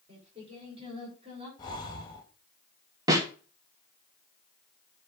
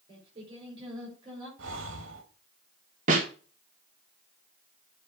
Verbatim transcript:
It's beginning to look a lot.